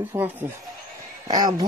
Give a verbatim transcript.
Ah,